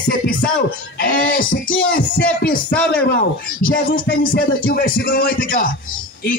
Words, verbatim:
Acepção? É, isso aqui é acepção, meu irmão. Jesus está dizendo aqui o versículo oito aqui, ó. E